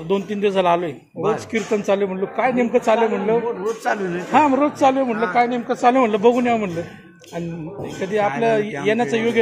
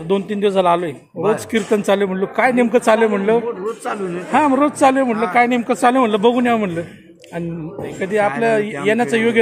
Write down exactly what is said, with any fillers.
दोन तीन दिवस झाला आलोय, रोज कीर्तन चालू म्हणलं, काय नेमकं चालू म्हणलं, रोज चालू हा रोज चालू म्हणलं, काय नेमकं चालू म्हणलं, बघून या म्हणलं. आणि कधी आपलं येण्याचं योग्य